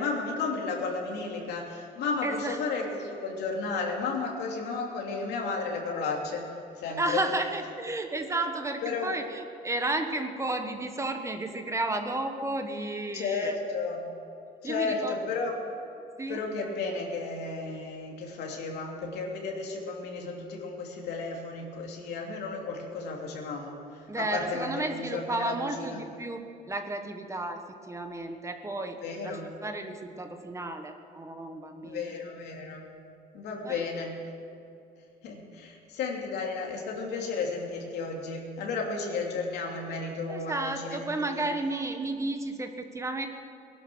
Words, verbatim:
mamma mi compri la colla vinilica, mamma posso esatto. fare questo col giornale, mamma così, mamma con mia madre le parolacce. Esatto, perché però... poi era anche un po' di disordine che si creava dopo di... certo, certo però, sì. però che bene che, che faceva, perché vedi adesso i bambini sono tutti con questi telefoni così, almeno noi qualche cosa facevamo. Beh, secondo me sviluppava molto di più la creatività effettivamente, e poi lasciare fare il risultato finale, eravamo bambini. Vero, vero, va bene. Senti Daria, è stato un piacere sentirti oggi, allora poi ci aggiorniamo in merito. Esatto, poi magari mi, mi dici se effettivamente